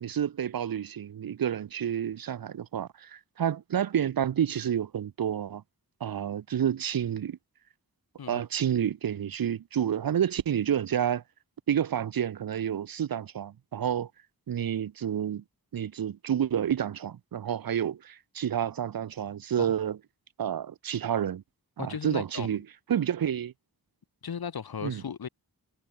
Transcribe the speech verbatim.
你是背包旅行，你一个人去上海的话，它那边当地其实有很多啊、呃，就是青旅，呃，青旅给你去住的。它那个青旅就很像一个房间，可能有四张床，然后你只你只租了一张床，然后还有其他三张床是、哦、呃其他人啊、哦就是，这种青旅会比较便宜，就是那种合宿类。嗯